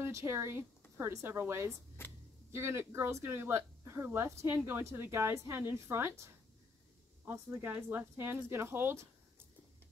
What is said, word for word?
the cherry. I've heard it several ways. You're gonna, girl's gonna let her left hand go into the guy's hand in front. Also, the guy's left hand is gonna hold